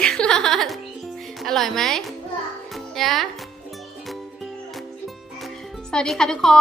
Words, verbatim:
อร่อยไหมยะสวัสดีค่ะทุกคน